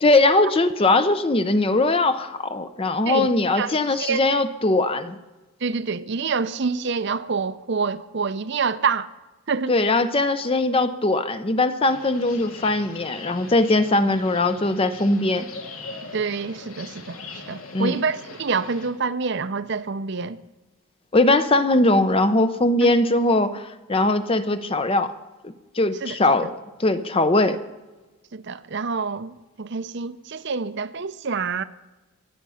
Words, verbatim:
对，然后主主要就是你的牛肉要好，然后对，你要要煎的时新鲜，间要短，对对对，一定要新鲜，然后火火一定要大。对，然后煎的时间一定要短，一般三分钟就翻一面，然后再煎三分钟，然后最后再封边。对，是的，是的，是的，我一般嗯，是一两分钟翻面，然后再封边。我一般三分钟，然后封边之后，然后再做调料，就就是的，是的，调，对，调味。是的，然后很开心，谢谢你的分享。